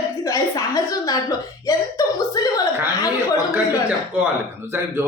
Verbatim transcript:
సహజం దాంట్లో ఎంత ముసలి వాళ్ళు చెప్పుకోవాలి.